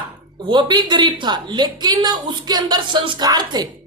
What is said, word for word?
वो भी गरीब था, लेकिन उसके अंदर संस्कार थे।